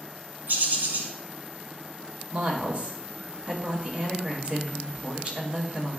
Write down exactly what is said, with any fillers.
Miles had brought the anagrams in from the porch and left them on